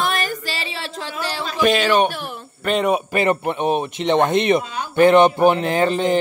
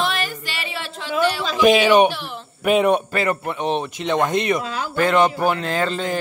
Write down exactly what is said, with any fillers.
No, en serio, choteo. Pero, pero, pero, o chile guajillo, pero ponerle...